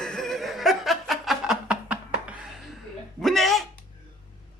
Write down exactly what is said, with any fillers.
Bu ne?